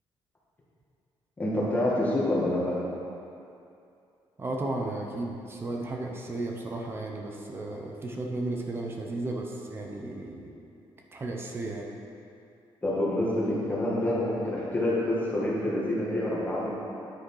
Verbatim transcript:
انت بتعرف تسوق ولا لا؟ اه طبعا اكيد السواقه دي حاجه اساسيه بصراحه يعني، بس آه، في شويه ميموريز كده مش لذيذه، بس يعني كانت حاجه اساسيه يعني. طب بمناسبة الكلام ده، ممكن احكي لك قصة بنت لذينة ليا وانا بتعلم.